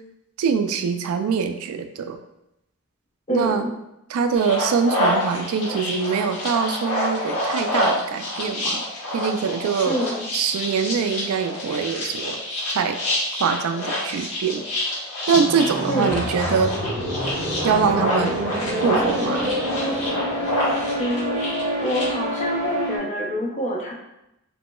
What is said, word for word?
近期才灭绝的。那它的生存环境其实没有到说有太大的改变嘛，毕竟可能就十年内应该也不会有什么太夸张的巨变。那这种的话，你觉得要让他们复活吗？嗯，我好像会觉得，如果他